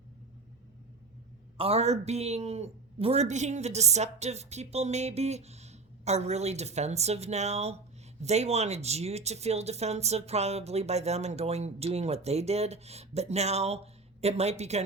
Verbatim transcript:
are being, we're being the deceptive people maybe, are really defensive now. They wanted you to feel defensive probably by them and going, doing what they did. But now it might be kind of